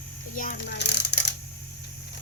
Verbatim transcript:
ย่างมาดิ